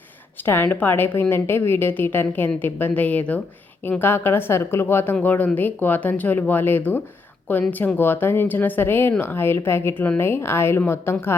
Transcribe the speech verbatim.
Stand పాడైపోయిందంటే video తీయడానికి ఎంత ఇబ్బంది అయ్యేదో. ఇంకా అక్కడ సరుకులు గోతం కూడా ఉంది. గోతం జోలి బాలేదు. కొంచెం గోతం చించినా సరే ఆయిల్ ప్యాకెట్లు ఉన్నాయి. ఆయిల్ మొత్తం